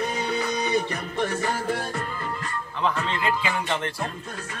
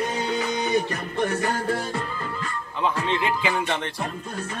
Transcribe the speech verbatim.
अब हामी red canine जाँदैछौँ।